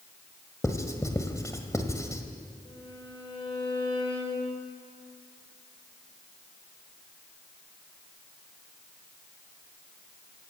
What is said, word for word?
(no speech)